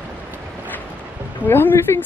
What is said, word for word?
We are moving